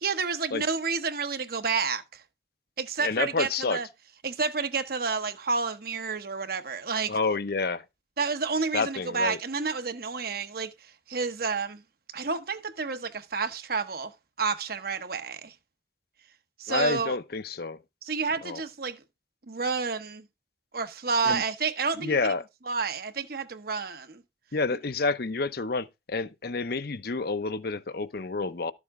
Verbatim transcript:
Yeah, there was like, like no reason really to go back, except for to get to sucked. the except for to get to the like Hall of Mirrors or whatever. Like, oh yeah, that was the only reason thing, to go back, right. And then that was annoying. Like, his um, I don't think that there was like a fast travel option right away. So I don't think so. So you had no. to just like run or fly. And, I think I don't think yeah. you could fly. I think you had to run. Yeah, that, exactly. You had to run, and and they made you do a little bit of the open world while